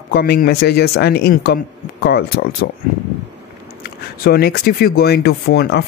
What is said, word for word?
upcoming messages and income calls also. So next, if you go into phone, after